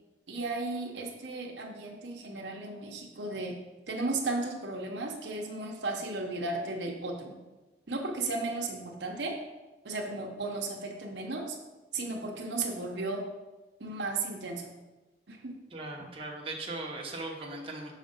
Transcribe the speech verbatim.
Y hay este ambiente en general en México de tenemos tantos problemas que es muy fácil olvidarte del otro. No porque sea menos importante, o sea, como o nos afecte menos, sino porque uno se volvió más intenso. Claro, claro. De hecho, es algo que comentan